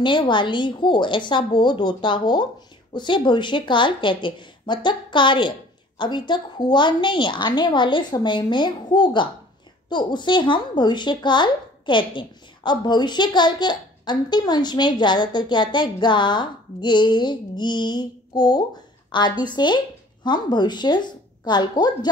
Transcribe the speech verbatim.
होने वाली हो, ऐसा बोध होता हो, उसे भविष्यकाल कहते। मतलब कार्य अभी तक हुआ नहीं, आने वाले समय में होगा, तो उसे हम भविष्यकाल कहते हैं। अब भविष्यकाल के अंतिम अंश में ज़्यादातर क्या आता है, गा, गे, गी, को आदि से हम भविष्य काल को